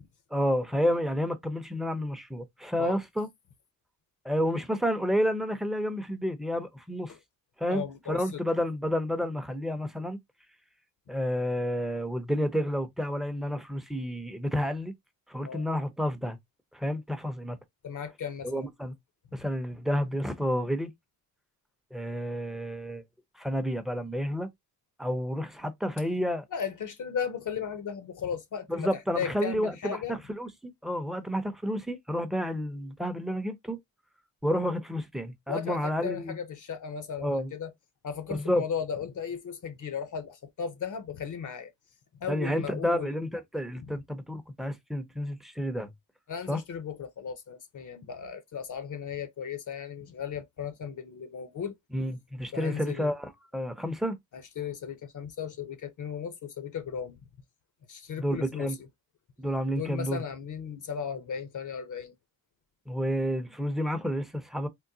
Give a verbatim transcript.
اه، فهي يعني هي ما تكملش ان انا اعمل مشروع فيا اه اسطى. آه، ومش مثلا قليله ان انا اخليها جنبي في البيت، هي بقى في النص، اه فاهم؟ فانا قلت متوسط. بدل بدل بدل ما اخليها مثلا آه والدنيا تغلى وبتاع، ولا ان انا فلوسي قيمتها قلت، فقلت ان اه انا احطها في دهب، فاهم؟ تحفظ قيمتها. انت معاك كام هو مثلا؟ مثلا مثلا الدهب يا اسطى غلي، آه فانا ابيع بقى لما يغلى او رخص حتى، فهي لا انت اشتري دهب وخليه معاك دهب وخلاص، وقت ما بالظبط. انا تحتاج بخلي تعمل وقت ما احتاج حاجه. فلوسي، اه وقت ما احتاج فلوسي اروح بايع الذهب اللي انا جبته، واروح واخد فلوس تاني وقت ما اضمن على تحتاج تعمل الاقل. حاجه في الشقه مثلا ولا اه كده. انا فكرت في بالظبط. الموضوع ده، قلت اي فلوس هتجيلي اروح احطها في دهب واخليه معايا. يعني يعني اول ما انت الدهب اللي اقول انت انت انت, انت بتقول كنت عايز تن- تنزل تشتري دهب، انا هنزل صح؟ اشتري بكره خلاص رسميا بقى، عرفت الاسعار هنا هي كويسه يعني، مش غاليه مقارنه باللي موجود. امم تشتري فهنزل سبيكة آه خمسة؟ هشتري سبيكه خمسة وسبيكه اتنين ونص وسبيكه جرام. هشتري دول بكل بكام؟ فلوسي. دول عاملين دول كام مثلا دول؟ عاملين سبعة وأربعين تمانية وأربعين. والفلوس دي معاك ولا لسه تسحبها؟